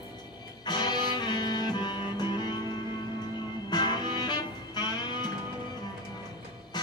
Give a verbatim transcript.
(no speech)